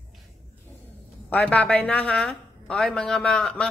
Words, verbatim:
Hoy, babay na ha. Hoy, mga, mga